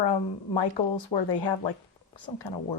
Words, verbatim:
from Michael's where they have like some kind of work.